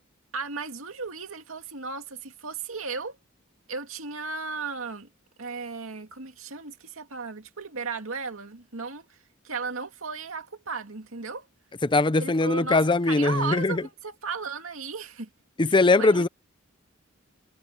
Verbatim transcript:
Ah, mas o juiz, ele falou assim, nossa, se fosse eu, eu tinha... É, como é que chama? Esqueci a palavra. Tipo, liberado ela. Não, que ela não foi a culpada, entendeu? Você tava Ele defendendo, falou, no caso, nossa, a mina. ficaria horas ouvindo você falando aí. E você lembra Foi dos